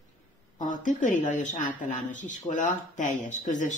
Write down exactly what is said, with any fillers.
A Tököli Lajos Általános Iskola teljes közös